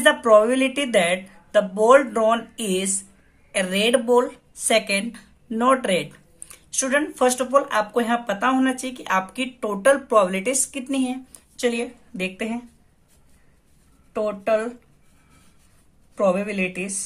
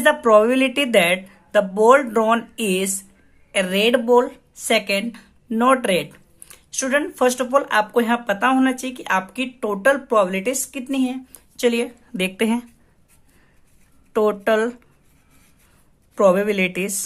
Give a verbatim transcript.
The probability that the ball drawn is a red ball, second not red. Student first of all आपको यहाँ पता होना चाहिए कि आपकी टोटल प्रोबेबिलिटीज कितनी है. चलिए देखते हैं टोटल प्रोबेबिलिटीज.